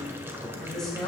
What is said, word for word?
This